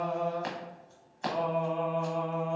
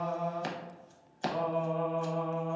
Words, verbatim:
uh, uh,